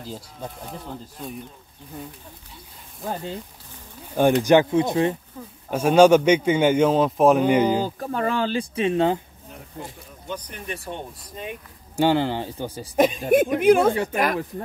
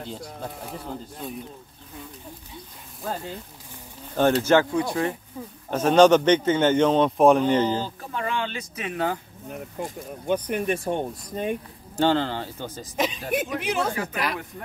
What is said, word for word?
Yes, but I just want to show you. Mm-hmm. Where are they? Uh, the jackfruit oh. tree. That's another big thing that you don't want falling oh, near you. Come around, listen now. What's in this hole? Snake? No, no, no. It was a stick. If you don't